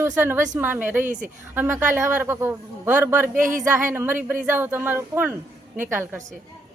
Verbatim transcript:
વશમાં અમે રહી છીએ. અમે કાલે સવારે કોઈ ઘર બર બેસી જાય ને મરી બરી જાવ તો અમારો કોણ નિકાલ કરશે?